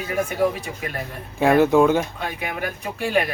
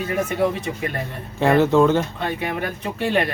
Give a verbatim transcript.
ਜਿਹੜਾ ਸੀਗਾ ਉਹ ਵੀ ਚੁੱਕ ਕੇ ਲੈ ਗਏ। ਕੈਮਰੇ ਤੋੜ ਗਏ? ਹਾਂ, ਕੈਮਰੇ ਚੁੱਕ ਕੇ ਹੀ ਲੈ ਗਏ।